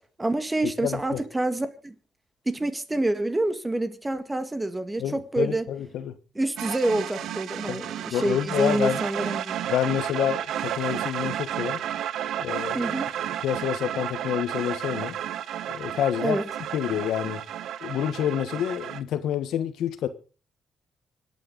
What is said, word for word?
Ama şey işte mesela Yeterli. artık terziler de dikmek istemiyor biliyor musun? Böyle diken tersi de zor. Ya Evet, çok evet, böyle tabii tabii. üst düzey olacak böyle hani Yo, şey öyle de var. zengin Ben insanların giydiği. ben mesela takım elbise giymeyi çok seviyorum. Hı hı. Ee, piyasada satılan takım elbiseleri sevmem. Ee, terziler Evet. çekebiliyor yani. Burun çevirmesi de bir takım elbisenin iki üç kat